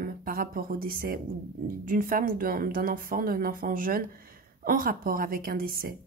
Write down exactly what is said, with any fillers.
par rapport au décès d'une femme ou d'un enfant, d'un enfant jeune, en rapport avec un décès.